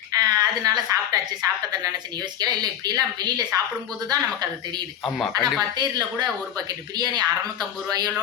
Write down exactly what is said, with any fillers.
அதனால சாப்பிட்டாச்சு, சாப்பிட்டதை நினைச்சு யோசிக்கல. இல்லை இப்படிலாம் வெளியில சாப்பிடும்போது தான் நமக்கு அது தெரியுது. ஆனால் பத்தேரியில் கூட ஒரு பக்கெட் பிரியாணி அறுநூத்தம்பது ரூபாயோட